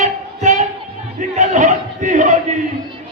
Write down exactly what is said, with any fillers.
निकल होती होगी।